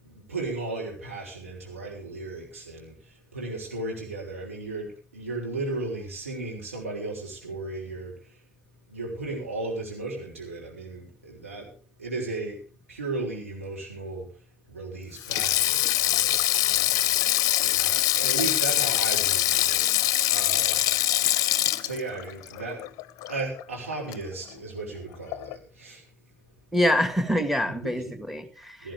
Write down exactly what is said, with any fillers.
putting all your passion into writing lyrics and putting a story together. I mean, you're you're literally singing somebody else's story. You're you're putting all of this emotion into it. I mean, that it is a purely emotional release. At least that's how I read it. Uh, so yeah, I mean, that a, a hobbyist is what you would call it. Yeah, yeah, basically.